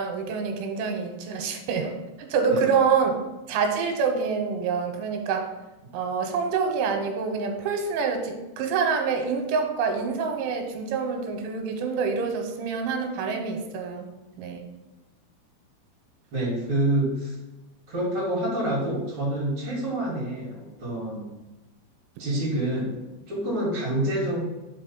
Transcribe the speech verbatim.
의견이 굉장히 일치하시네요. 저도 네. 그런 자질적인 면, 그러니까 어, 성적이 아니고 그냥 퍼스널리티, 그 사람의 인격과 인성에 중점을 둔 교육이 좀 더 이루어졌으면 하는 바람이 있어요. 네. 네, 그 그렇다고 하더라도 저는 최소한의 어떤 지식은 조금은 강제적